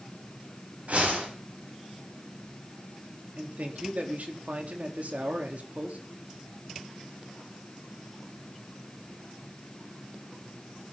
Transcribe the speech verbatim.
And think you that we should find him at this hour at his post?